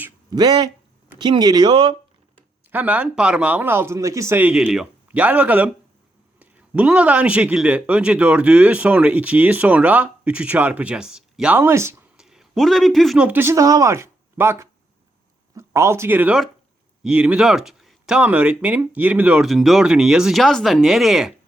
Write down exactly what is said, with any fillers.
Ve kim geliyor? Hemen parmağımın altındaki sayı geliyor. Gel bakalım. Bununla da aynı şekilde önce dördü, sonra ikiyi, sonra üçü çarpacağız. Yalnız burada bir püf noktası daha var. Bak. altı kere dört, yirmi dört. Tamam öğretmenim, yirmi dördün dördünü yazacağız da nereye?